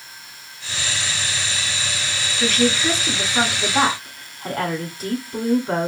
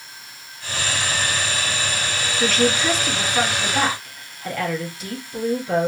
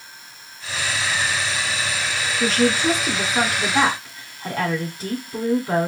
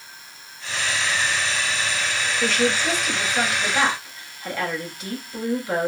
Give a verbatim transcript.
The sheep's system, the front to the back, had added a deep blue bow